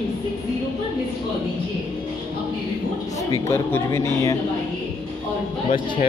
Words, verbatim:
speaker कुछ भी नहीं है, बस छः